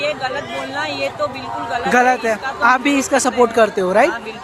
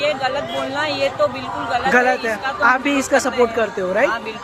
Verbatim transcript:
ये गलत बोलना ये तो बिल्कुल गलत गलत है, है। आप भी इसका सपोर्ट करते हो, राइट?